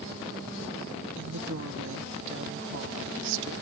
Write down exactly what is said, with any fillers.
In the doorway, Donny Haugh stood